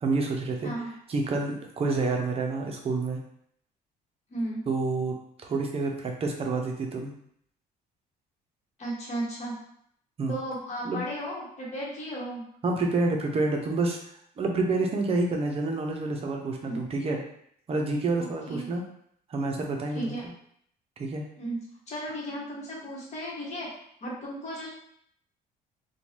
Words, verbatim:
हम ये सोच रहे थे हाँ। कि कल क्विज़ है यार मेरा ना स्कूल में, हुँ। तो थोड़ी-सी अगर प्रैक्टिस करवा देती तुम। अच्छा, अच्छा। हुँ, तो अ, मतलब पढ़े हो? प्रिपेयर किए हो? हाँ, प्रिपेयर्ड है प्रिपेयर्ड है। तुम बस मतलब प्रिपरेशन क्या ही करना है, जनरल नॉलेज वाले सवाल पूछना हुँ। तुम, ठीक है? मतलब जीके वाले सवाल ओके, पूछना, हम आंसर बताएँगे ठीक है। तुमको, ठीक है? हुँ, चलो ठीक है हम तुमसे पूछते हैं, ठीक है? बट तुमको जो